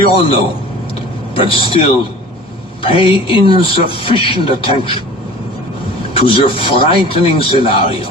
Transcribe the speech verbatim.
We all know that still pay insufficient attention to the frightening scenario